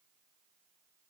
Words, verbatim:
(no speech)